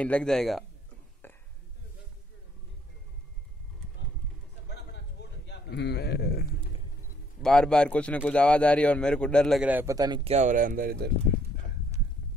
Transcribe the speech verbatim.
लग जाएगा। बार बार कुछ न कुछ आवाज आ रही है और मेरे को डर लग रहा है, पता नहीं क्या हो रहा है अंदर इधर।